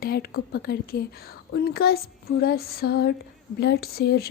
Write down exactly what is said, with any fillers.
Dad को पकड़ के। उनका पूरा शर्ट ब्लड से